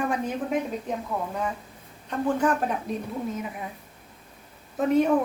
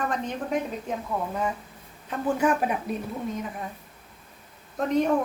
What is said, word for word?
วันนี้คุณแม่จะไปเตรียมของนะทำบุญข้าวประดับดินพรุ่งนี้นะคะตัวนี้โอ้